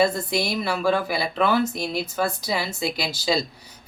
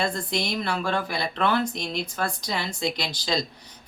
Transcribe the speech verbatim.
has the same number of electrons in its first and second shell.